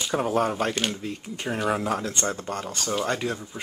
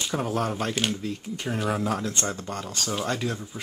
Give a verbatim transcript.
kind of a lot of Vicodin to be carrying around not inside the bottle, so I do have a